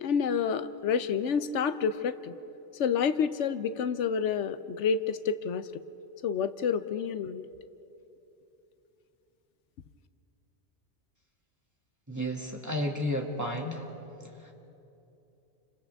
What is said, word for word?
and uh, rushing and start reflecting. So life itself becomes our uh, greatest classroom. So what's your opinion on it? Yes, I agree your point.